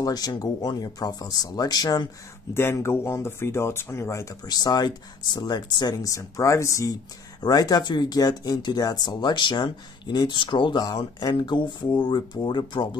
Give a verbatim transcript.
selection, go on your profile selection, then go on the three dots on your right upper side, select settings and privacy. Right after you get into that selection, you need to scroll down and go for report a problem.